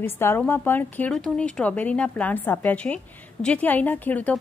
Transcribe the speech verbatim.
વિસ્તારોમાં પણ ખેડૂતોને સ્ટ્રોબેરીના પ્લાન્ટ્સ આપ્યા છે, જેથી અહીંના ખેડૂતો